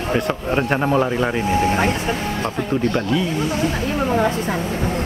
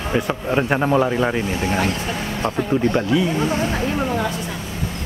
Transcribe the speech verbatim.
Besok rencana mau lari-lari nih dengan Paputu di Bali. Iya, memang ngelas di sana.